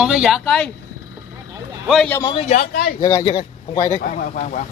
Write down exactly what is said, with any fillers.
Mọi người vợ coi. Quay vào mọi người vợ coi. Dạ rồi, dạ rồi, không quay đi. Khoan, khoan, khoan.